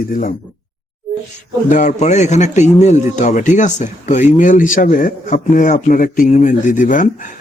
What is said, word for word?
দিলাম। দেওয়ার পরে এখানে একটা ইমেল দিতে হবে, ঠিক আছে? তো ইমেল হিসাবে আপনি আপনার একটা ইমেল দিয়ে দিবেন।